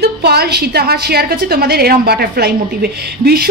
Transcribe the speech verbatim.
কিন্তু পাল সীতাহার শেয়ার করছে তোমাদের এরম বাটারফ্লাই মোটিভে।